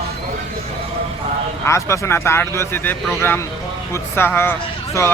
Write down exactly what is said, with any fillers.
आजपासून आता आठ दिवस इथे प्रोग्राम उत्साह सोहळा